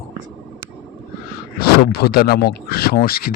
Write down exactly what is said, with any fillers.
সভ্যতা নামক সংস্কৃতি